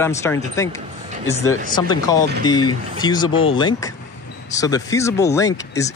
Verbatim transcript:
I'm starting to think is there something called the fusible link. So the fusible link is